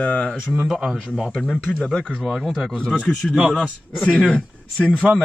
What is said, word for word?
Euh, je, me, ah, je me rappelle même plus de la blague que je vous raconte à cause de. Parce que je suis dégueulasse. C'est une, c'est une femme.